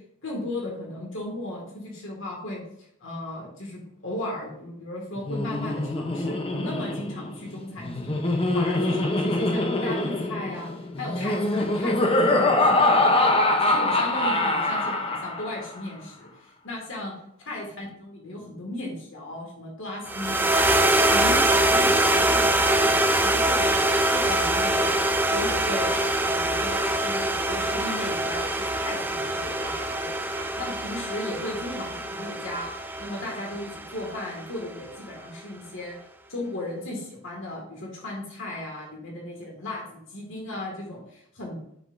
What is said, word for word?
更多的可能周末出去吃的话会，呃，就是偶尔，比如说会慢慢的尝试，不那么经常去中餐厅，反而去尝试一些像意大利菜呀、还有泰餐，泰餐因为我山东人嘛，山西人好像都爱吃面食。那像泰餐中里面有很多面条，什么 glass meat。中国人最喜欢的，比如说川菜啊，里面的那些辣子鸡丁啊，这种很